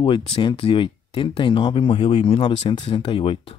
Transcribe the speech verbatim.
oitocentos e oitenta e nove e morreu em mil novecentos e sessenta e oito.